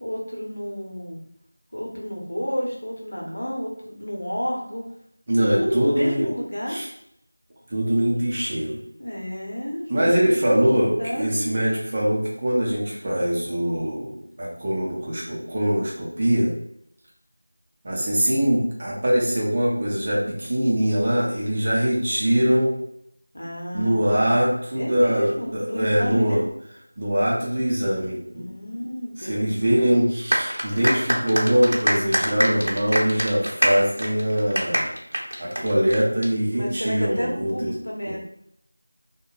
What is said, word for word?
outro no, outro no rosto, outro na mão, outro no órgão, Não, é tudo no todo mesmo no, lugar. tudo no intestino. É, Mas ele falou, que- esse verdade. médico falou que quando a gente faz o, a colonosco- colonoscopia, assim, se aparecer alguma coisa já pequenininha lá, eles já retiram no Ah, ato é da, mesmo? da- No é, exame, é? no, no ato do exame. Hum, Se eles verem, interessante. identificou alguma coisa de anormal, eles já fazem a, a coleta e Mas serve até retiram o, o, no, te- também